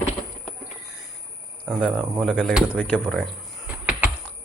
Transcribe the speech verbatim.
அந்த மூலக்கல்லை எடுத்து வைக்க போகிறேன்.